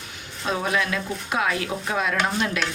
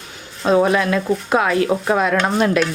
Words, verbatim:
അതുപോലെ തന്നെ കുക്കായി ഒക്കെ വരണം എന്നുണ്ടെങ്കിൽ